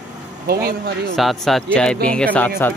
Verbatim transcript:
होगी हमारी। साथ साथ चाय पियेंगे, साथ साथ